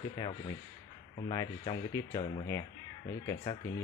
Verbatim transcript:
tiếp theo của mình. Hôm nay thì trong cái tiết trời mùa hè với cảnh sắc thiên nhiên